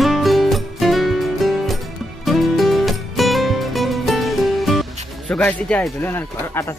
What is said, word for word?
So guys, iti ay tuloy na nagkar atas